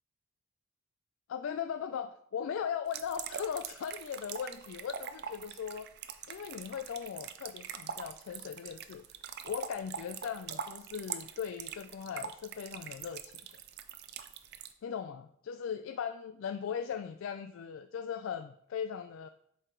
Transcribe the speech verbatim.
啊，不不不不不，我没有要问到这么专业的问题，我只是觉得说，因为你会跟我特别强调潜水这件事，我感觉上你就是对于这块是非常有热情的，你懂吗？就是一般人不会像你这样子，就是很非常的